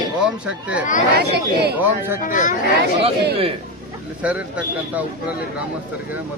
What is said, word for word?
ಓಂ ಶಕ್ತಿ ಓಂ ಶಕ್ತಿ ಸೇರಿರ್ತಕ್ಕಂಥ ಉಪ್ರಳ್ಳಿ ಗ್ರಾಮಸ್ಥರಿಗೆ